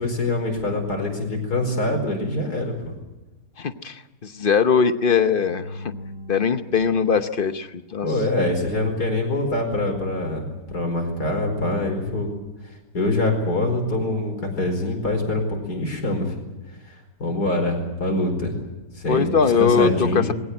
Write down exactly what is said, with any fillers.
Você realmente faz uma parada que você fica cansado ali, já era, pô. Zero, é, zero empenho no basquete, filho. Pô, Nossa. é, aí você já não quer nem voltar pra, pra, pra marcar, pá, aí, pô. Eu já acordo, tomo um cafezinho, pá, espera um pouquinho e chama, filho. Vambora, pra luta. Pois Sem não, eu tô com essa descansadinho.